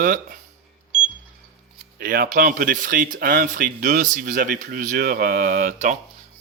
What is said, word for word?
Et après, un peu des frites un, frites deux, si vous avez plusieurs euh, temps.